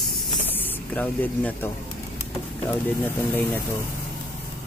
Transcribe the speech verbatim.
Crowded na to. Crowded na tong line na to.